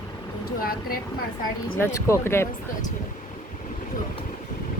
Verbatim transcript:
જો આ ક્રેપમાં સાડી છે, લચકો ક્રેપ મસ્ત છે. જો